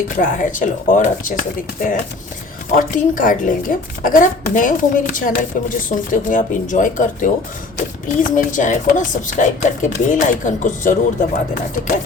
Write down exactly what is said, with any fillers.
दिख रहा है। चलो और अच्छे से दिखते हैं और तीन कार्ड लेंगे। अगर आप नए हो मेरी चैनल पे, मुझे सुनते हुए आप एंजॉय करते हो तो प्लीज़ मेरी चैनल को ना सब्सक्राइब करके बेल आइकन को ज़रूर दबा देना, ठीक है।